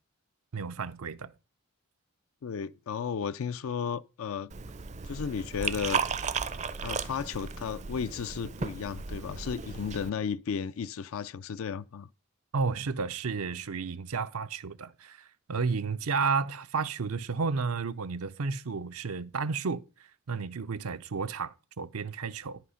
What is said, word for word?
没有犯规的。对，然后我听说，呃，就是你觉得，呃，发球的位置是不一样，对吧？是赢的那一边一直发球，是这样吗？哦，是的，是属于赢家发球的。而赢家他发球的时候呢，如果你的分数是单数，那你就会在左场左边开球。